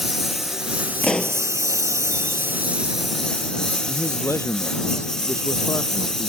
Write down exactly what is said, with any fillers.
His resume, which was personal to